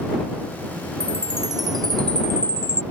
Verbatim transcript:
(no speech)